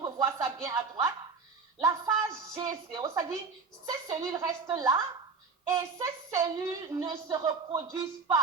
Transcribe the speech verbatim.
on voit ça bien à droite. La phase G, c'est-à-dire ces cellules restent là et ces cellules ne se reproduisent pas.